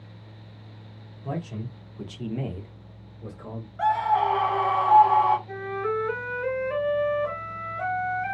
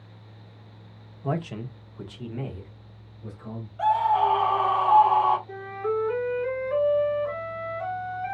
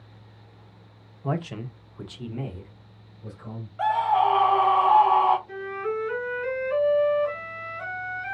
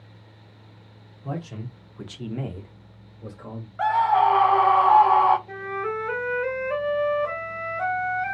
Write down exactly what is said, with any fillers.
collection, which he made, was called